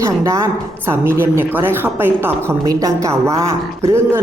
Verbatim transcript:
ทางด้านสาวมีเดียมเนี่ยก็ได้เข้าไปตอบคอมเมนต์ดังกล่าวว่าเรื่องเงิน